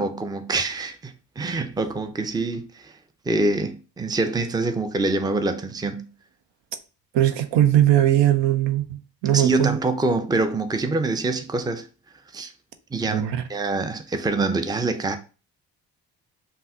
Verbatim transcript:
O como que, o como que sí, eh, en cierta instancia como que le llamaba la atención. Pero es que cuál meme había, no, no, no me Sí, yo acuerdo. tampoco, pero como que siempre me decía así cosas. Y ya, Ahora. ya, eh, Fernando, ya le ca.